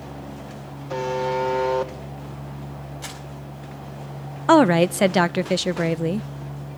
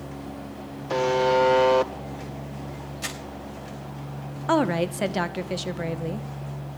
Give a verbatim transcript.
"All right," said Doctor Fisher bravely.